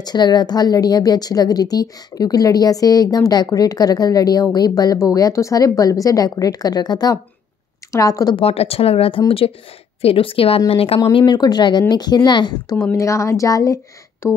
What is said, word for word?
अच्छा लग रहा था, लड़ियाँ भी अच्छी लग रही थी क्योंकि लड़ियाँ से एकदम डेकोरेट कर रखा, लड़ियाँ हो गई, बल्ब हो गया, तो सारे बल्ब से डेकोरेट कर रखा था। रात को तो बहुत अच्छा लग रहा था मुझे। फिर उसके बाद मैंने कहा मम्मी मेरे को ड्रैगन में खेलना है, तो मम्मी ने कहा हाँ जा ले। तो